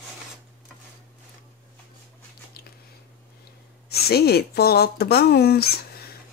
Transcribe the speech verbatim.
See, it full of the bones.